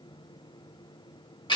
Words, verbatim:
(no speech)